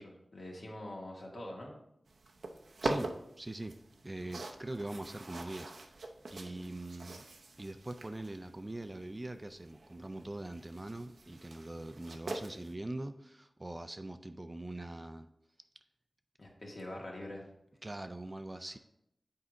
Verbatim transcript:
Le decimos a todo, ¿no? Sí, sí, sí. Eh, creo que vamos a hacer como diez. Y, y después ponerle la comida y la bebida, ¿qué hacemos? ¿Compramos todo de antemano y que nos lo, nos lo vayan sirviendo? ¿O hacemos tipo como una... Una especie de barra libre. Claro, como algo así?